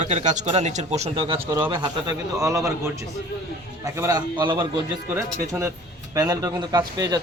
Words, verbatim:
ওয়ার্কের কাজ করা, নিচের পোর্শনটাও কাজ করা হবে। হাতাটা কিন্তু অল ওভার গর্জিয়াস, একেবারে অল ওভার গর্জিয়াস করে পেছনের প্যানেলটাও কিন্তু কাজ পেয়ে যাচ্ছে।